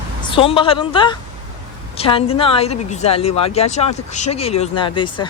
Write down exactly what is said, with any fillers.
Sonbaharında kendine ayrı bir güzelliği var. Gerçi artık kışa geliyoruz neredeyse.